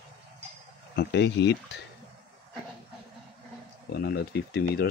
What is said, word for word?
Okay, heat one hundred fifty meters